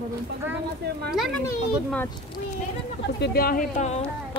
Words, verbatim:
Pagod nga sir Martin, pagod match. Tapos bibiyahe pa.